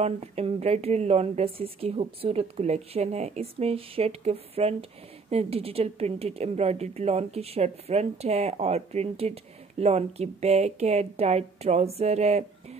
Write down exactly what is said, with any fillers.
Embroidery lawn dresses की खूबसूरत collection है। इसमें शर्ट के front digital printed embroidered lawn की शर्ट फ्रंट है और प्रिंटेड लॉन की बैक है, टाइट ट्राउज़र है।